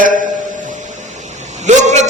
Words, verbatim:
लोकप्रतिनिधी